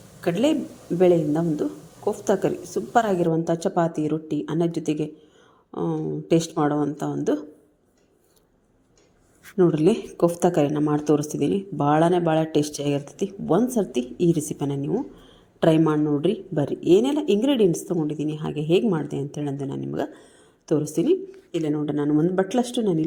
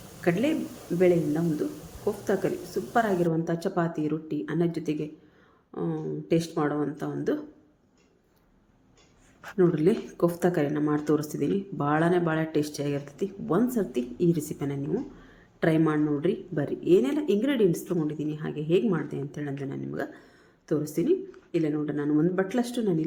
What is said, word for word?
ಕಡಲೆ ಬೇಳೆಯಿಂದ ಒಂದು ಕೋಫ್ತಾ ಕರಿ, ಸೂಪರಾಗಿರುವಂಥ ಚಪಾತಿ, ರೊಟ್ಟಿ, ಅನ್ನದ ಜೊತೆಗೆ ಟೇಸ್ಟ್ ಮಾಡುವಂಥ ಒಂದು ನೋಡ್ರಿ ಕೋಫ್ತಾ ಕರಿನ ಮಾಡಿ ತೋರಿಸ್ತಿದ್ದೀನಿ. ಭಾಳನೇ ಭಾಳ ಟೇಸ್ಟಿಯಾಗಿರ್ತೈತಿ. ಒಂದು ಸರ್ತಿ ಈ ರೆಸಿಪಿನ ನೀವು ಟ್ರೈ ಮಾಡಿ ನೋಡಿರಿ. ಬರ್ರಿ ಏನೆಲ್ಲ ಇಂಗ್ರೀಡಿಯೆಂಟ್ಸ್ ತೊಗೊಂಡಿದ್ದೀನಿ ಹಾಗೆ ಹೇಗೆ ಮಾಡಿದೆ ಅಂತೇಳಿ ನಾನು ನಿಮ್ಗೆ ತೋರಿಸ್ತೀನಿ. ಇಲ್ಲೇ ನೋಡ್ರಿ, ನಾನು ಒಂದು ಬಟ್ಲಷ್ಟು ನಾನು